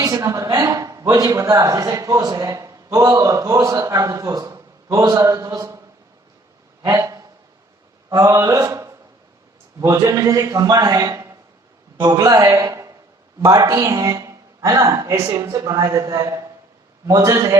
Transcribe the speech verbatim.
तीस नंबर में भोज्य पदार्थ जैसे ठोस है, ठोस ठोस अर्धठोस, ठोस अर्धठोस है। और भोजन में जैसे खमण है, ढोकला है, बाटी है, है ना, ऐसे उनसे बनाया जाता है। मोदक है,